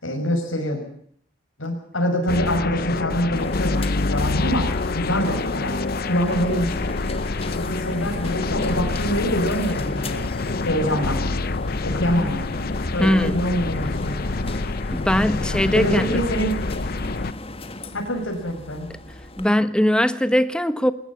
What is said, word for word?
e, gösteriyordu. Arada tabii arkadaşlar falan gösteriyordu. Ama güzel de. Kulağımı böyle çok baktığım gibi görmüyorum. Heyecandan. Okuyamam. Ben şeydeyken... Ha tabii tabii tabii. Ben üniversitedeyken kop